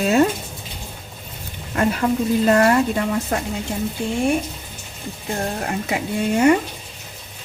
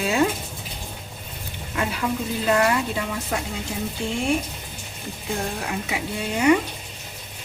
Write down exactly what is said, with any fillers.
Ya. Alhamdulillah, dia dah masak dengan cantik. Kita angkat dia ya.